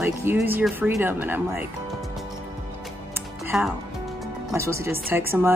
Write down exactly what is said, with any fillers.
like, use your freedom. And I'm like, how? Am I supposed to just text somebody?